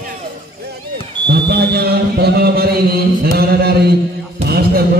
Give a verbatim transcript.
Tampaknya pada malam hari ini anak-anak dari Master